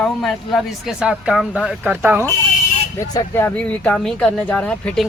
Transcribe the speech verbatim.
मतलब इसके साथ काम करता हूँ, देख सकते हैं अभी भी काम ही करने जा रहे हैं फिटिंग